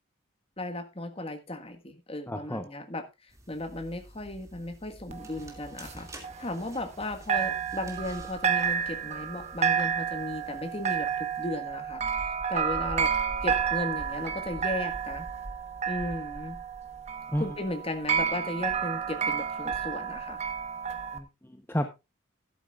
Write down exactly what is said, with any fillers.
รายรับน้อยกว่ารายจ่ายสิ เออ อะฮประมาณะ เนี้ย แบบ เหมือนแบบมันไม่ค่อย มันไม่ค่อยสมดุลกันอะค่ะ ถามว่าแบบว่าพอบางเดือนพอจะมีเงินเก็บไหม บอกบางเดือนพอจะมี แต่ไม่ได้มีแบบทุกเดือนอะนะคะ แต่เวลาเราเก็บเงิน อย่างเงี้ย เราก็จะแยกนะ อือฮึ คุณเป็นอืม เหมือนกันไหม? แบบว่าจะแยกเงินเก็บเป็นแบบส่วน ๆ อะค่ะ อืม ครับ